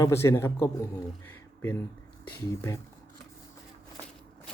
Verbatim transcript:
ร้อยเปอร์เซ็นต์นะครับก็โอ้โหเป็นทีแบบ